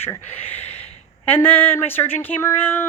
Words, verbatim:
Sure. And then my surgeon came around.